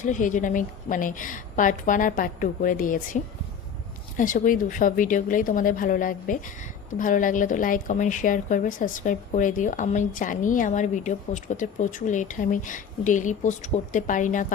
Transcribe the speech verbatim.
সেই জন্য আমি মানে পার্ট ওয়ান আর পার্ট টু করে দিয়েছি। আশা করি দু সব ভিডিওগুলোই তোমাদের ভালো লাগবে। তো ভালো লাগলে তো লাইক কমেন্ট শেয়ার করবে, সাবস্ক্রাইব করে দিও। আমি জানি আমার ভিডিও পোস্ট করতে প্রচুর লেট, আমি ডেইলি পোস্ট করতে পারি না।